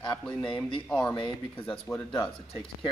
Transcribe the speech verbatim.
aptly named the Arm Aid because that's what it does. It takes care